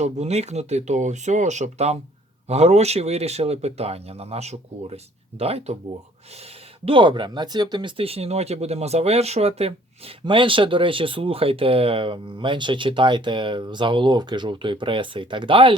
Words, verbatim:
щоб уникнути того всього, щоб там гроші вирішили питання на нашу користь. Дай то Бог. Добре, на цій оптимістичній ноті будемо завершувати. Менше, до речі, слухайте, менше читайте заголовки жовтої преси і так далі.